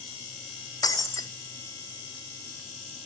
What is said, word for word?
(no speech)